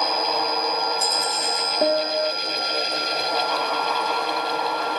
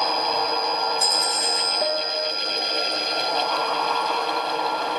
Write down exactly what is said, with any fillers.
(no speech)